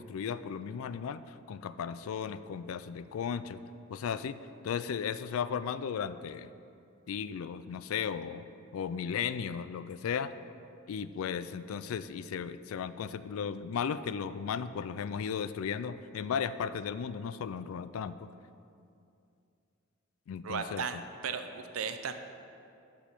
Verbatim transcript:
construidas por los mismos animales, con caparazones, con pedazos de concha, cosas así. Entonces eh, eso se va formando durante siglos, no sé, o, o milenios, lo que sea. Y pues entonces, y se, se van concep- lo malo es que los humanos pues los hemos ido destruyendo en varias partes del mundo, no solo en Roatán, pues. Entonces, Roatán, pero ustedes están